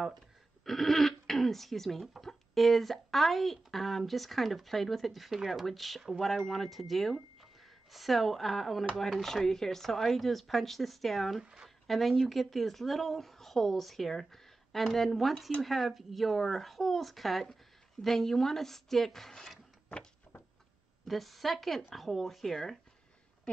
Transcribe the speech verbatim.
excuse me, is I um, just kind of played with it to figure out which what I wanted to do. So uh, I want to go ahead and show you here. So all you do is punch this down, and then you get these little holes here. And then once you have your holes cut, then you want to stick the second hole here